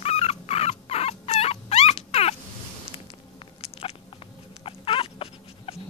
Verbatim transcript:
(no speech)